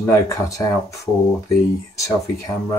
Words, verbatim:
no cutout for the selfie camera.